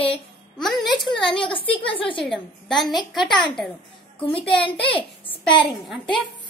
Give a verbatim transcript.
మనం నేర్చుకున్న దాన్ని ఒక సీక్వెన్స్ లో చేయడం, దాన్నే కట అంటారు. కుమితే అంటే స్పారింగ్ అంటే